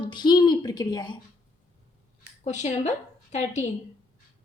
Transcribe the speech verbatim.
धीमी प्रक्रिया है। Question number thirteen,